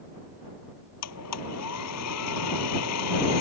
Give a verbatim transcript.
(no speech)